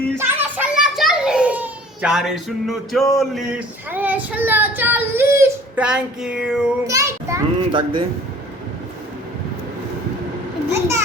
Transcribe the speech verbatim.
চারে শূন্য চল্লিশ চল্লিশ। Thank you. হুম ডাক দে।